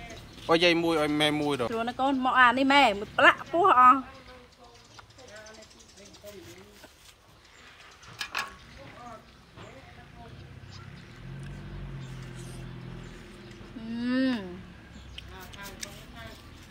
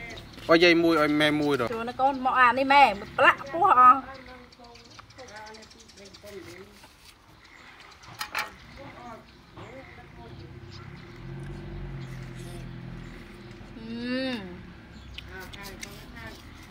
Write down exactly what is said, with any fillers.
ôi dây mùi ôi mẹ mùi rồi nó con mọ à đi mẹ lạ quá